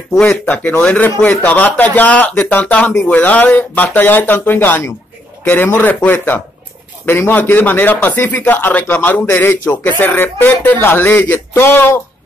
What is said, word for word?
respuesta, que nos den respuesta. Basta ya de tantas ambigüedades, basta ya de tanto engaño. Queremos respuesta. Venimos aquí de manera pacífica a reclamar un derecho, que se respeten las leyes. Todo